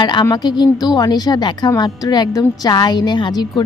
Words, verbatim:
আর আমাকে কিন্তু অনিশা দেখা মাত্র একদম চা এনে হাজির করে